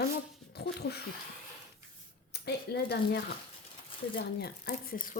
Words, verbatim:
Vraiment trop trop chou. Et la dernière, le dernier accessoire.